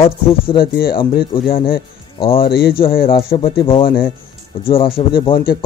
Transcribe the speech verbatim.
बहुत खूबसूरत ये अमृत उद्यान है और ये जो है राष्ट्रपति भवन है, जो राष्ट्रपति भवन के